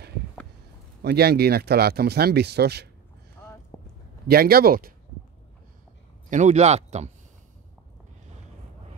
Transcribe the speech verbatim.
A gyengének találtam, az nem biztos. Gyenge volt? Én úgy láttam.